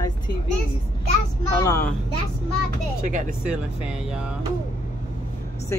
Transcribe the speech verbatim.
Nice T Vs. That's my, Hold on. That's my bed. Check out the ceiling fan, y'all.